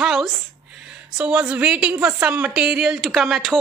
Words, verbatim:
house, so was waiting for some material to come at home.